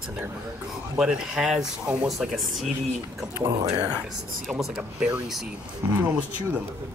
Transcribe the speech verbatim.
in there, but it has almost like a seedy component. Oh, yeah. Like a, almost like a berry seed. Mm. You can almost chew them.